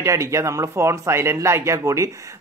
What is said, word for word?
അടിക്കുക. നമ്മൾ ഫോൺ സൈലന്റിലാക്കിയാൽ കൂടി